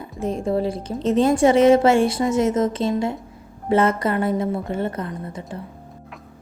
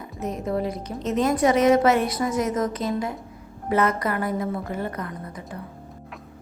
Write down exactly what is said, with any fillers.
ഇതുപോലെ ഇരിക്കും. ഇത് ഞാൻ ചെറിയൊരു പരീക്ഷണം ചെയ്ത് നോക്കിയതിൻ്റെ ബ്ലാക്കാണ് ഇതിൻ്റെ മുകളിൽ കാണുന്നത് കേട്ടോ.